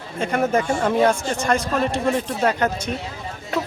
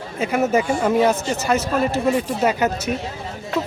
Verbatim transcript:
এখানে দেখেন আমি আজকে সাইজ কোয়ালিটিগুলো একটু দেখাচ্ছি। খুব